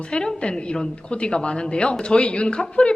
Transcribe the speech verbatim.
세련된 이런 코디가 많은데요. 저희 윤 카프리